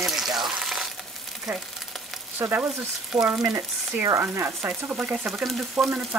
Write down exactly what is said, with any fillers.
There we go. Okay. So that was just four minutes sear on that side. So like I said, we're going to do four minutes on